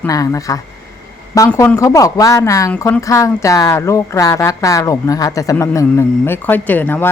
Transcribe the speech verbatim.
นางนะคะบางคนเขาบอกว่านางค่อนข้างจะโรครารักราหลงนะคะแต่สำหรับหนึ่งหนึ่งไม่ค่อยเจอนะว่า